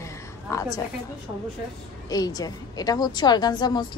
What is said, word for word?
আচ্ছা সর্বশেষ এই যে এটা হচ্ছে অর্গানজা মসলিন